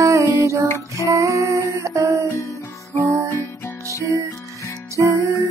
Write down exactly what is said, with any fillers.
I don't care what you do.